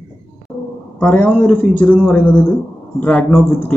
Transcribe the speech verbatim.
പറയാവുന്ന ഒരു ഫീച്ചർ എന്ന് പറയുന്നത് ഇത് ഡ്രാഗ് നോബ് വിത്ത്